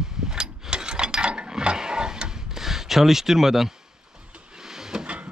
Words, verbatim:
Çalıştırmadan